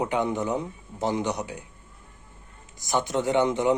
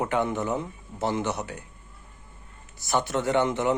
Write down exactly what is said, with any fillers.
কোটা আন্দোলন বন্ধ হবে। ছাত্রদের আন্দোলন